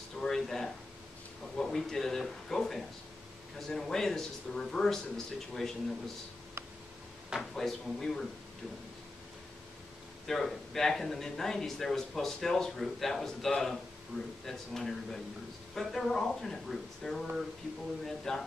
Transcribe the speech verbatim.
story that of what we did at GoFast. Because in a way, this is the reverse of the situation that was in place when we were doing it. There, back in the mid nineties, there was Postel's route. That was the route. That's the one everybody used. But there were alternate routes. There were people who had